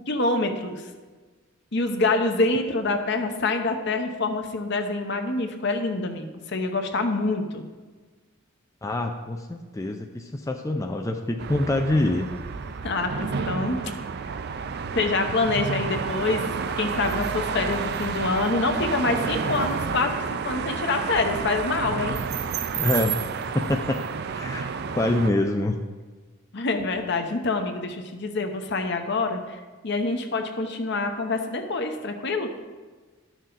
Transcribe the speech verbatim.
quilômetros. E os galhos entram da terra, saem da terra e formam assim um desenho magnífico. É lindo, amigo. Você ia gostar muito. Ah, com certeza, que sensacional. Já fiquei com vontade de ir. Ah, mas então você já planeja aí depois, quem sabe nas suas férias no fim do ano. Não fica mais cinco anos, quatro, cinco anos sem tirar férias. Faz mal, hein? É, faz mesmo. É verdade. Então, amigo, deixa eu te dizer, eu vou sair agora e a gente pode continuar a conversa depois, tranquilo?